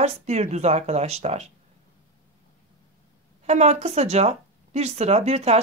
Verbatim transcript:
ters bir düz arkadaşlar. Hemen kısaca bir sıra bir ters